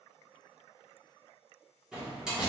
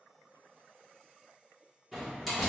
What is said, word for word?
(no speech)